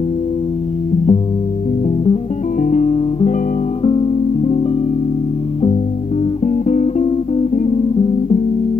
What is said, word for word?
(no speech)